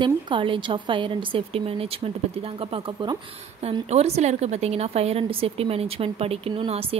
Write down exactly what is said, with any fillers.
Them college of fire and safety management பற்றி தாங்க பார்க்க போகிறோம். ஒரு சிலருக்கு பார்த்திங்கன்னா ஃபயர் அண்ட் சேஃப்டி மேனேஜ்மெண்ட் படிக்கணும்னு ஆசையாக